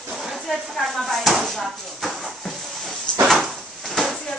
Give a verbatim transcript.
Hepsi hepsi karma bayrağı zaten.